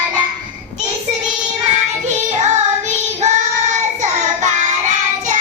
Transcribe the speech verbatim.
तिसरी माझी ओवी ग